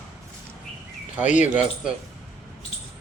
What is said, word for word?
ਅਠਾਈ ਅਗਸਤ